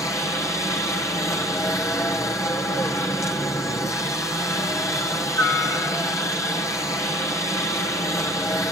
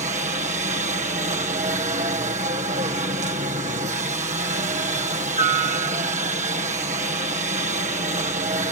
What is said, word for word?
(no speech)